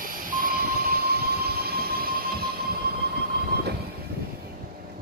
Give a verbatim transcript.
(no speech)